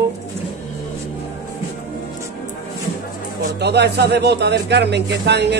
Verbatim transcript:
Por todas esas devotas del Carmen que están en el